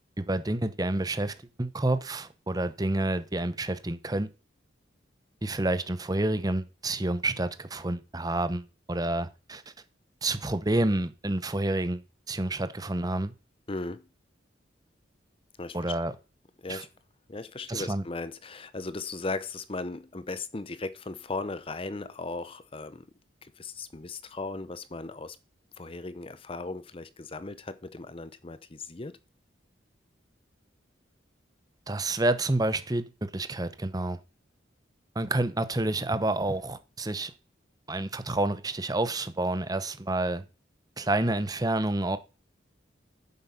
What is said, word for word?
Über Dinge, die einen beschäftigen im Kopf oder Dinge, die einen beschäftigen könnten, die vielleicht in vorherigen Beziehungen stattgefunden haben oder zu Problemen in vorherigen Beziehungen stattgefunden haben. Mhm. Ja, ich verst Oder ja, ich ja, ich verstehe, dass was du man meinst. Also, dass du sagst, dass man am besten direkt von vornherein auch, ähm, gewisses Misstrauen, was man aus vorherigen Erfahrungen vielleicht gesammelt hat, mit dem anderen thematisiert? das wäre zum Beispiel die Möglichkeit, genau. Man könnte natürlich aber auch sich, um ein Vertrauen richtig aufzubauen, erst mal kleine Entfernungen au